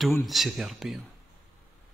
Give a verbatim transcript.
دون سيدي ربي.